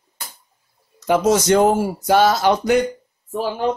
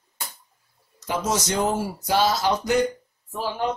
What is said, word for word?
Tapos yung sa outlet. So ang outlet